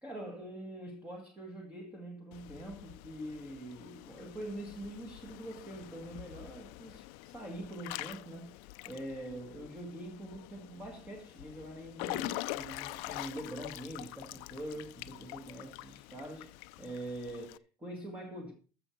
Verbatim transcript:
Cara, um esporte que eu joguei também por um tempo, que foi nesse mesmo estilo que você, então é melhor sair por um tempo, né? É, eu joguei por muito tempo basquete, cheguei a jogar em LeBron James, Stephen Curry, que você conhece esses caras. É, conheci o Michael